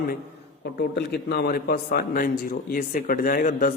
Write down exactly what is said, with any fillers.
में और टोटल कितना हमारे पास नाइन जीरो, ये इससे कट जाएगा दस